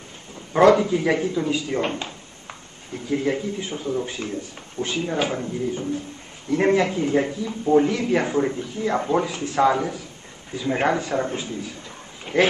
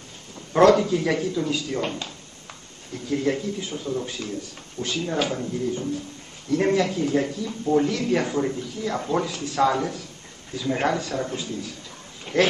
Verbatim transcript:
Πρώτη Κυριακή των Ιστιών, η Κυριακή της Ορθοδοξίας, που σήμερα πανηγυρίζουμε, είναι μια Κυριακή πολύ διαφορετική από όλες τις άλλες της Μεγάλης Σαρακοστής.